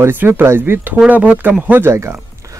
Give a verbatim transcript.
और इसमें प्राइस भी थोड़ा बहुत कम हो जाएगा।